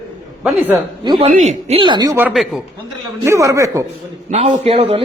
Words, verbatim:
ಬನ್ನಿ ಸರ್, ನೀವು ಬನ್ನಿ. ಇಲ್ಲ, ನೀವು ಬರಬೇಕು, ನೀವು ಬರಬೇಕು. ನಾವು ಕೇಳೋದ್ರಲ್ಲಿ